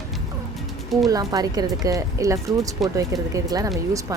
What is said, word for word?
பூலாம் பறிக்கிறதுக்கு இல்லை ஃப்ரூட்ஸ் போட்டு வைக்கிறதுக்கு இதுக்கெல்லாம் நம்ம யூஸ் பண்ணலாம்.